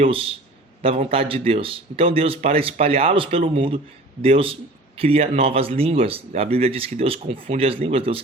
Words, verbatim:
Deus, da vontade de Deus. Então Deus, para espalhá-los pelo mundo, Deus cria novas línguas. A Bíblia diz que Deus confunde as línguas, Deus